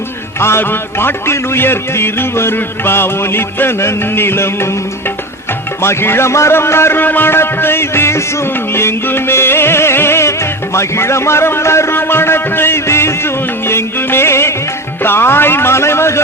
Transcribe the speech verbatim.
அருட்பாட்டில் உயர் திருவருட்பா ஒலித்த நன்னிலம் மகிழ மரம் நறுமணத்தை வீசும் எங்குமே மகிழ மரம் நறுமணத்தை வீசும் எங்குமே தாய் மலைமக